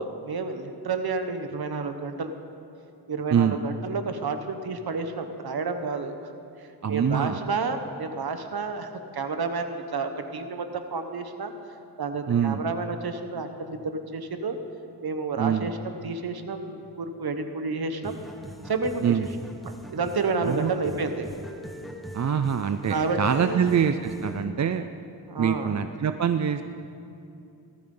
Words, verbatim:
మేము లిటరల్లీ అండి ఇరవై నాలుగు గంటలు. ఇరవై హ్మ్. నాలుగు గంటల్లో ఒక షార్ట్ ఫిల్మ్ తీసి పడేసినాం. రాయడం గాదు. నేను అమ్మా! రాషినా, నేను రాషినా కెమెరామాన్ ఇట్లా ఒక టీమ్‌ని మొత్తం ఫార్మ్ జేషినా. దాని తర్వాత హ్మ్. కెమెరామాన్ వచ్చేసిండ్రు, యాక్టర్లు ఇద్దరొచ్చేసిర్రు. మేము హ్మ్. రాసేసినాం, తీసేసినాం, కూరుకు ఎడిట్ కూడా చేసేసినాం. సబ్మిట్ కూడా హ్మ్. చేసేసినాం. ఇదంతా ఇరవై నాలుగు ఓహ్! గంటల్లో అయిపోయింది. ఆహా! అంటే కాబట్టి చాలా జల్దీ చేసేసినారు. అంటే మీకు ఆ! నచ్చిన పని జేసి